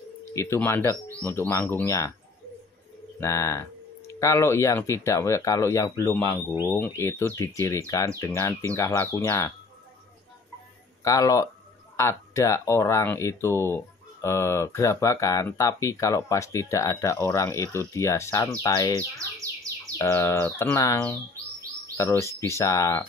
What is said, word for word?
itu mandek untuk manggungnya. Nah, kalau yang tidak, kalau yang belum manggung itu dicirikan dengan tingkah lakunya. Kalau ada orang itu eh, gerabakan, tapi kalau pas tidak ada orang itu dia santai, eh, tenang, terus bisa